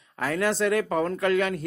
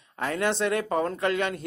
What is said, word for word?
అయినా సరే పవన్ కళ్యాణ్